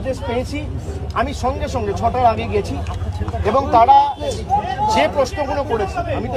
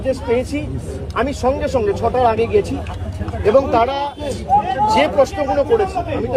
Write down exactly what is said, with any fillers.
পেয়েছি আমি সঙ্গে সঙ্গে ছটার আগে গেছি এবং তারা যে প্রশ্নগুলো করেছে আমি